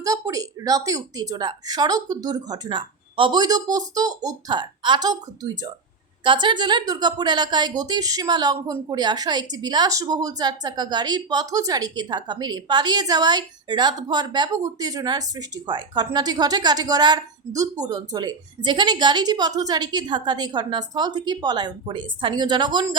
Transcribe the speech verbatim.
দুর্গাপুরে রাতে উত্তেজনা, সড়ক দুর্ঘটনা, অবৈধ পোস্ত উদ্ধার, আটক দুইজন। কাছাড় জেলার দুর্গাপুর এলাকায় গতির সীমা লঙ্ঘন করে আসা একটি বিলাসবহুল চার চাকা গাড়ির পথচারীকে ধাক্কা মেরে পালিয়ে যাওয়ায় রাতভর ব্যাপক উত্তেজনার সৃষ্টি হয়। ঘটনাটি ঘটে কাটিগড়ার দুধপুর অঞ্চলে, যেখানে গাড়িটি পথচারীকে ধাক্কা দিয়ে ঘটনাস্থল থেকে পলায়ন করে। স্থানীয় জনগণ